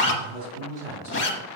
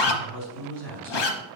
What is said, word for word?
Was tun Sie?